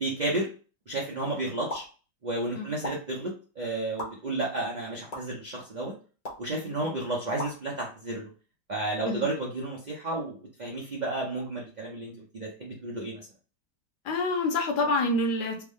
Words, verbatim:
بيكابر وشايف ان هو ما بيغلطش وان كل الناس اللي بتغلط آه وبتقول لا انا مش هعتذر للشخص دوت وشايف ان هو ما بيغلطش وعايز الناس كلها تعتذر له. فلو مم. تقدري توجهي له نصيحه وتفهميه فيه بقى بمجمل الكلام اللي انت قلتيه ده تحبي تقولي له ايه مثلا؟ آه انصحه طبعا انه ال-